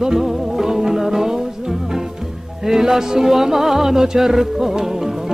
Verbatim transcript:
Solo una rosa e la sua mano cercò